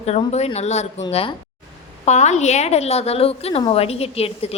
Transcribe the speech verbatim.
ரொம்பவே நல்லா இருக்குங்க. பால் ஏடு இல்லாத அளவுக்கு நம்ம வடிகட்டி எடுத்துக்கலாம்.